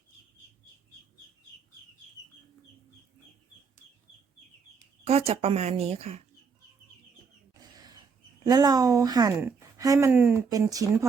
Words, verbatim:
ก็จะประมาณนี้ค่ะแล้วเราหั่นให้มันเป็นชิ้นพอ